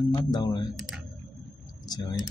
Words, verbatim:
Mất đâu rồi trời.